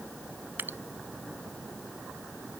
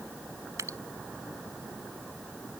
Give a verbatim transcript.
(no speech)